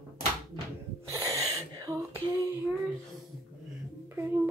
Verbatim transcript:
Okay, here's pretty much